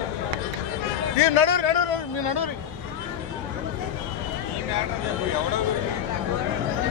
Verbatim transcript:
నడురు నడురు మీ నడురు